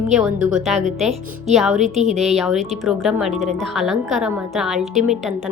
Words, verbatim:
ನಿಮಗೆ ಒಂದು ಗೊತ್ತಾಗುತ್ತೆ ಯಾವ ರೀತಿ ಇದೆ, ಯಾವ ರೀತಿ ಪ್ರೋಗ್ರಾಮ್ ಮಾಡಿದ್ದಾರೆ ಅಂತ. ಅಲಂಕಾರ ಮಾತ್ರ ಅಲ್ಟಿಮೇಟ್ ಅಂತ